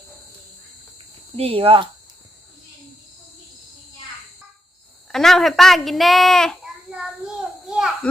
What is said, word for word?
ดีบ่อันน้ำให้ป้ากินแน่